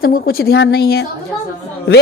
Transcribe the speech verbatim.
तुमको कुछ ध्यान नहीं है। वे